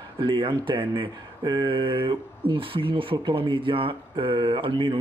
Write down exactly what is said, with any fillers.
le antenne, eh, un filino sotto la media eh, almeno